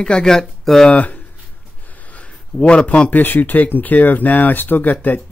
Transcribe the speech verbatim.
I think I got uh, water pump issue taken care of now. I still got that